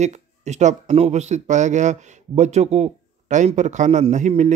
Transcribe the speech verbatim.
एक स्टाफ अनुपस्थित पाया गया। बच्चों को टाइम पर खाना नहीं मिलने